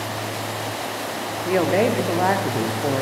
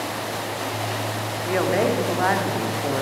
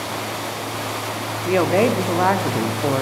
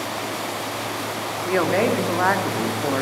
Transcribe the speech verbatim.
Wheel A is a latitude for